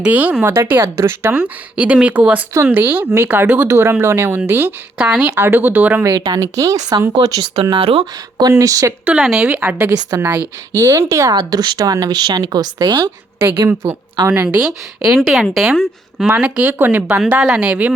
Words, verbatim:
ఇది మొదటి అదృష్టం. ఇది మీకు వస్తుంది, మీకు అడుగు దూరంలోనే ఉంది, కానీ అడుగు దూరం వేయటానికి సంకోచిస్తున్నారు. కొన్ని శక్తులు అనేవి అడ్డగిస్తున్నాయి. ఏంటి ఆ అదృష్టం అన్న విషయానికి వస్తే తెగింపు. అవునండి, ఏంటి అంటే మనకి కొన్ని బంధాలు అనేవి